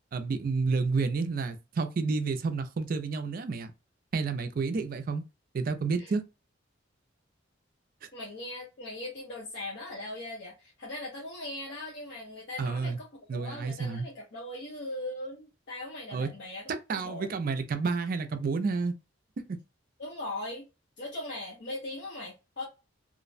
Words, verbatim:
ờ, bị lời nguyền ấy là sau khi đi về xong là không chơi với nhau nữa mày ạ? Hay là mày có ý định vậy không? Để tao có biết trước. Mày nghe mày nghe tin đồn xào đó ở đâu ra vậy? Thật ra là tao cũng nghe đó, nhưng mà người ta nói Ờ, về couple rồi á, ai người ta nói sao? về cặp đôi chứ tao với mày là Ờ, bạn bè cũng chắc tao với cặp khổ. mày là cặp ba hay là cặp bốn ha? Đúng rồi, nói chung là mê tín lắm mày thôi.